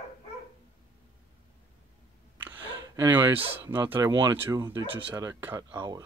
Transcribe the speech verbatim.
Anyways, not that I wanted to, they just had to cut hours.